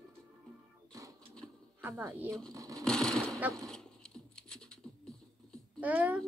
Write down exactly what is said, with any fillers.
How about you? Nope. Um.